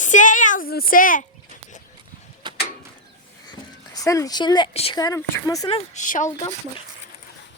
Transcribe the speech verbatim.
S yazdın S. Kasanın içinde çıkarım çıkmasına şalgam var.